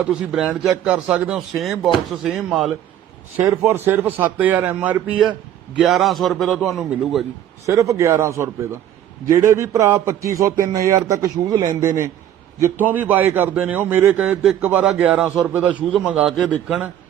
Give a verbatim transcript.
ਤੁਸੀਂ brand check ਕਰ ਸਕਦੇ ਹੋ। ਸੇਮ ਬਾਕਸ ਸੇਮ ਮਾਲ ਸਿਰਫ ਔਰ ਸਿਰਫ ਸੱਤ ਹਜ਼ਾਰ ਐਮ ਆਰ ਪੀ ਹੈ, ਗਿਆਰਾਂ ਸੌ ਰੁਪਏ ਦਾ ਤੁਹਾਨੂੰ ਮਿਲੂਗਾ ਜੀ, ਸਿਰਫ ਗਿਆਰਾਂ ਸੌ ਰੁਪਏ ਦਾ। ਜਿਹੜੇ ਵੀ ਭਰਾ ਪੱਚੀ ਸੌ ਤਿੰਨ ਹਜ਼ਾਰ ਤੱਕ ਸ਼ੂਜ਼ ਲੈਂਦੇ ਨੇ, ਜਿੱਥੋਂ ਵੀ ਬਾਏ ਕਰਦੇ ਨੇ, ਉਹ ਮੇਰੇ ਕਹੇ ਤੇ ਇੱਕ ਵਾਰ ਗਿਆਰਾਂ ਸੌ ਰੁਪਏ ਦਾ ਸ਼ੂਜ਼ ਮੰਗਾ ਕੇ ਦੇਖਣ।